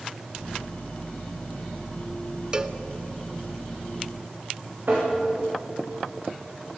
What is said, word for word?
(no speech)